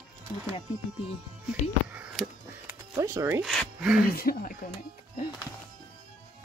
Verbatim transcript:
Looking at pee pee pee pee pee. I'm sorry. I like on it.